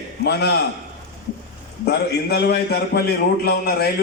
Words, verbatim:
మన ఇందల్వాయి దర్పల్లి రూట్ లో ఉన్న రైల్వే